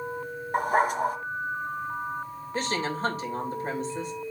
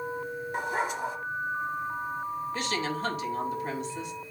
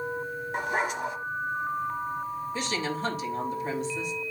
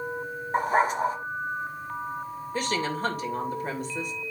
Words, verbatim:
Fishing and hunting on the premises.